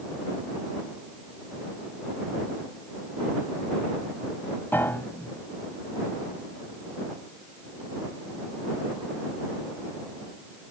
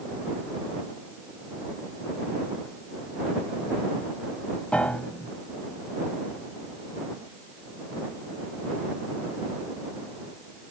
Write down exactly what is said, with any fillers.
(no speech)